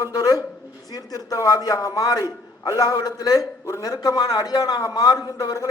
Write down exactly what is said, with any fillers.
ஒரு சீர்திருத்தவாதியாக மாறி அல்லாஹ்விடத்திலே ஒரு நெருக்கமான அடியானாக மாறுகின்றவர்கள்